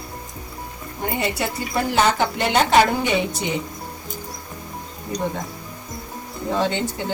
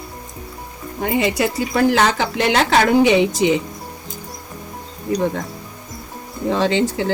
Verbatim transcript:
आणि ह्याच्यातली पण लाख आपल्याला काढून घ्यायची आहे. ही बघा, ऑरेंज कलर